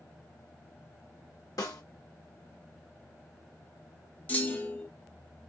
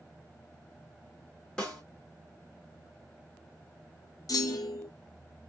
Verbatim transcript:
(no speech)